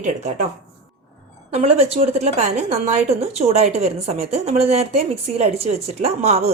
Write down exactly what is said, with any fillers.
എടുക്കാം കേട്ടോ. നമ്മൾ വെച്ച് കൊടുത്തിട്ടുള്ള പാന് നന്നായിട്ടൊന്ന് ചൂടായിട്ട് വരുന്ന സമയത്ത് നമ്മൾ നേരത്തെ മിക്സിയിൽ അടിച്ച് വെച്ചിട്ടുള്ള മാവ്